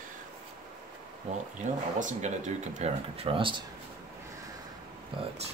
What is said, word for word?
Well, you know, I wasn't going to do compare and contrast, but